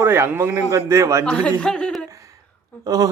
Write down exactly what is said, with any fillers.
약 먹는 건데 완전히 어.